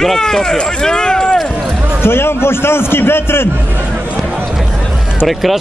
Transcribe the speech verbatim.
Grad Sofija. To je jedan boštanski vetren. Prekrasno.